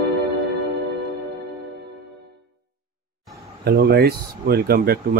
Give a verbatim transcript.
Hello guys, welcome back to my